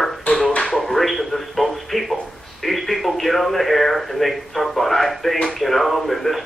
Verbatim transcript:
for those corporations as spokespeople. These people get on the air and they talk about I think and um and this